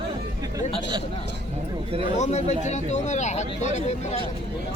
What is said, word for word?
वो मैं बच्चे तो मेरा हाथ